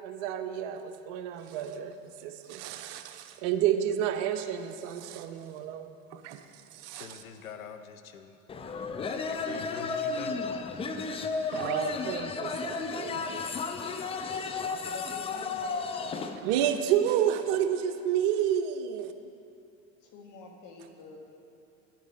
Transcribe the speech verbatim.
Zaria, what's going on, brother and sister? And Deji's not answering me, so I'm just leaving him alone. So we just got out just chilling. Me too. I thought it was just me. Two more pages.